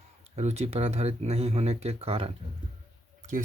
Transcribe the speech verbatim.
रुचि पर आधारित नहीं होने के कारण